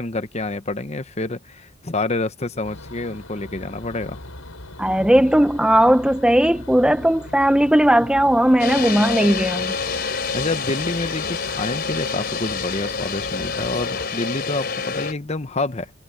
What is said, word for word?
करके आने पड़ेंगे, फिर सारे रास्ते समझ के उनको लेके जाना पड़ेगा। अरे तुम आओ तो सही, पूरा तुम फैमिली को लिवा के आओ, हाँ मैं ना घुमा देंगे हम। अच्छा, दिल्ली में देखिए खाने के लिए काफ़ी कुछ बढ़िया स्वादिष्ट मिलता है, और दिल्ली तो आपको पता ही है, एकदम हब है